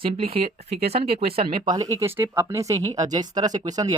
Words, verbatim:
simplification के question में पहले एक स्टेप अपने से ही जिस तरह से क्वेश्चन दिया